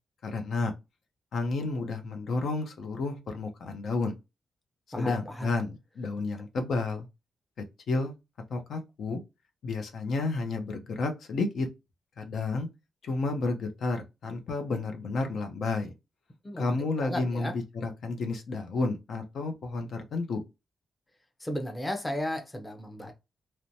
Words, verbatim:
Karena angin mudah mendorong seluruh permukaan daun. Paham, paham. Sedangkan daun yang tebal, kecil, atau kaku biasanya hanya bergerak sedikit, kadang cuma bergetar tanpa benar-benar melambai. Kamu Menarik lagi banget ya. membicarakan jenis daun atau pohon tertentu? Sebenarnya saya sedang membaca.